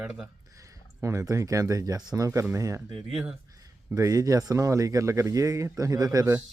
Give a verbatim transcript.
ਬੈਠਦਾ ਹੁਣੇ ਤੁਸੀਂ ਕਹਿੰਦੇ ਜੈਸ ਨੂੰ ਕਰਨੇ ਆ ਦੇ ਦਈਏ ਫਿਰ ਦਈਏ ਜੈਸ ਨੂੰ ਵਾਲੀ ਗੱਲ ਕਰੀਏ ਤੁਸੀਂ ਤੇ ਫਿਰ